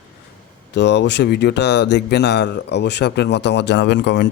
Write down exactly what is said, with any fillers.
তো অবশ্যই ভিডিওটা দেখবেন আর অবশ্যই আপনার মতামত জানাবেন কমেন্ট